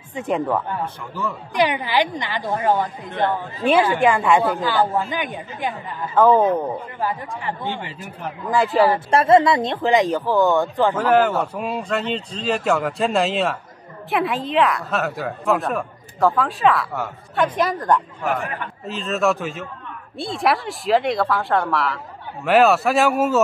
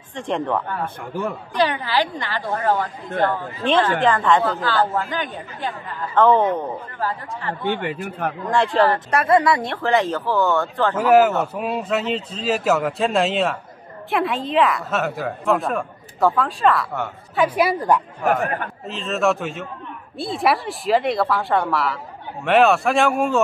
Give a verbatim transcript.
四千多啊，少多了。电视台你拿多少啊？退休？你也是电视台退休的啊？我那也是电视台。哦，是吧？就差不多。比北京差不多。那确实。大哥，那您回来以后做什么工作？回来我从山西直接调到天坛医院。天坛医院？啊，对，放射。搞放射啊？啊，拍片子的。啊，一直到退休。你以前是学这个放射的吗？没有，参加工作。